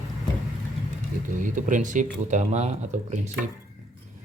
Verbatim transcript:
Itu itu prinsip utama atau prinsip